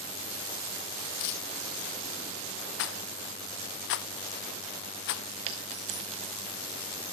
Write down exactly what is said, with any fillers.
(no speech)